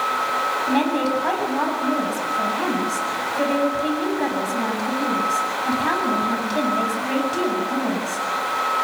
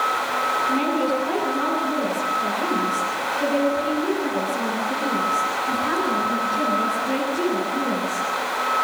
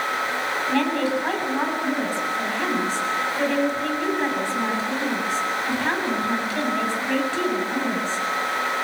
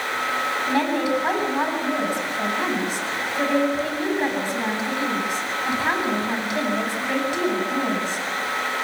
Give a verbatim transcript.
Men made quite a lot of noise for hens, for they would bring new gutters around the house, and pounding on tin makes a great deal of noise.